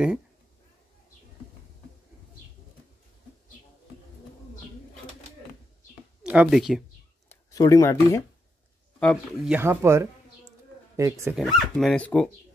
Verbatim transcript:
अब देखिए सोल्डिंग मार दी है। अब यहाँ पर एक सेकेंड, मैंने इसको